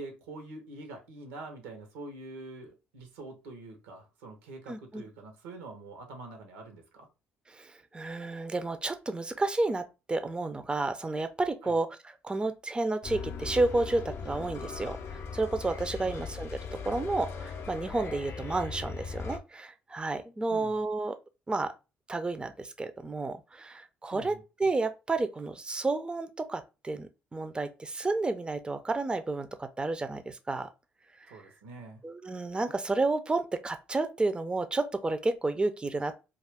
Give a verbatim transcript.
こういう家がいいなみたいな、そういう理想というか、その計画うんうん。というか、なんかそういうのはもう頭の中にあるんですか？うーん、でもちょっと難しいなって思うのが、そのやっぱりはい。こう、この辺の地域って集合住宅が多いんですよ。それこそ私が今住んでるところも、まあ、日本でいうとマンションですよね。はい。うん、の、まあ、類なんですけれども、これっうん。てやっぱりこの騒音とかって問題って住んでみないとわからない部分とかってあるじゃないですか。そうですね。うん、なんかそれをポンって買っちゃうっていうのも、ちょっとこれ結構勇気いるなっ